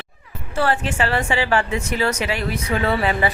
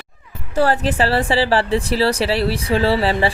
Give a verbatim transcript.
তো আজকে সালমান স্যারের বার্থডে ছিল, সেটাই উইশ হলো। ম্যামরা